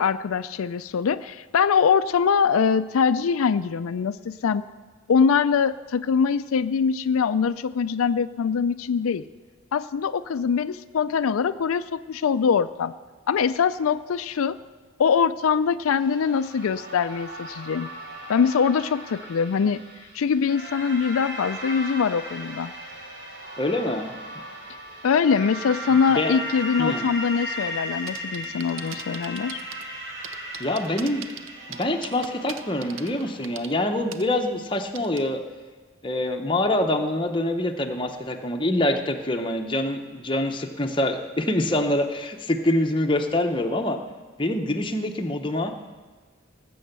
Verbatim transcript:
arkadaş çevresi oluyor. Ben o ortama e, tercihen giriyorum. Hani nasıl desem, onlarla takılmayı sevdiğim için veya onları çok önceden beri tanıdığım için değil. Aslında o kızın beni spontane olarak oraya sokmuş olduğu ortam. Ama esas nokta şu, o ortamda kendini nasıl göstermeyi seçeceğim. Ben mesela orada çok takılıyorum. Hani çünkü bir insanın birden fazla yüzü var o konuda. Öyle mi? Öyle. Mesela sana ben, ilk girdiğin hı. ortamda ne söylerler? Nasıl bir insan olduğunu söylerler? Ya benim, ben hiç maske takmıyorum, biliyor musun ya? Yani bu biraz saçma oluyor. E, mağara adamlığına dönebilir tabii maske takmamak. İlla ki takıyorum, hani canım canım sıkkınsa insanlara sıkkın yüzümü göstermiyorum ama benim gülüşümdeki moduma